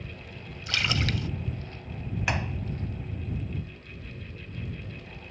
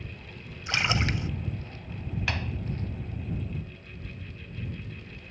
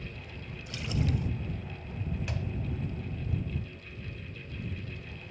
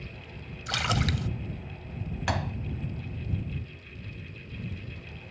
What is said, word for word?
(no speech)